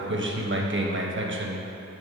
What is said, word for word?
pushed him by King by affection.